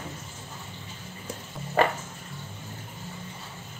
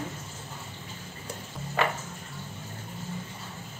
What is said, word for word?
(no speech)